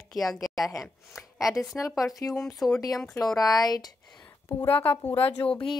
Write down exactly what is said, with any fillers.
किया गया है। एडिशनल परफ्यूम, सोडियम क्लोराइड, पूरा का पूरा जो भी